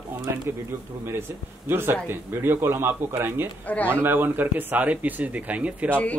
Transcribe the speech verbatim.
Online के video के through मेरे से जुड़ सकते हैं। वीडियो कॉल हम आपको कराएंगे, वन बाय वन करके सारे पीसेज दिखाएंगे, फिर आपको